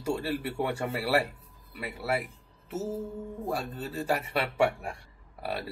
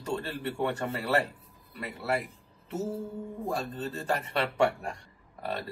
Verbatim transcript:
Bentuk dia lebih kurang macam Maglite. Maglite tu harga dia tak ada rapat lah. Uh,